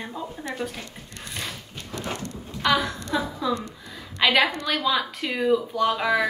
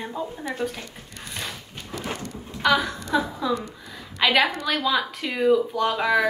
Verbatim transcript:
And oh, and there goes Tank. Um, I definitely want to vlog our